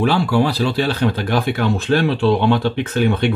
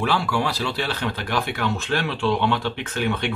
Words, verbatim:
אולם כמובן שלא תהיה לכם את הגרפיקה המושלמת או רמת הפיקסלים הכי